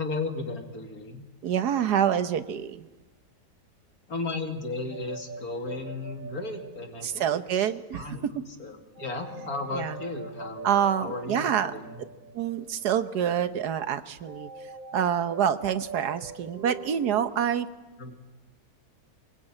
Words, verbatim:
Hello, good afternoon. Yeah, how was your day? Uh, my day is going great, and I think Still it's good? fine. So, yeah. How about Yeah. you? How How Um, are you yeah, today? mm, still good, uh, actually. Uh, well, thanks for asking. But you know, I